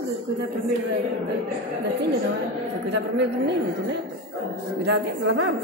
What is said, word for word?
Cuidado primeiro da, da filha, não é? Cuidar primeiro de mim, do neto. Cuidar dele, lavar.